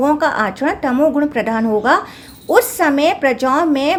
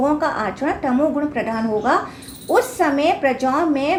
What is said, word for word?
लोगों का आचरण तमोगुण प्रधान होगा। उस समय प्रजाओं में